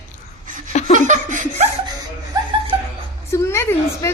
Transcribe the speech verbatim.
ಸುಮ್ಮನೆ ತಿನ್ನಿಸ್ಬೇಕು.